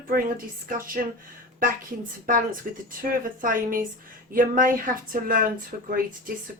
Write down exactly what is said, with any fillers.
bring a discussion back into balance with the Two of Athames. You may have to learn to agree to disagree.